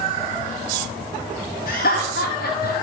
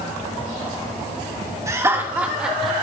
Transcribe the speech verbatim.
(no speech)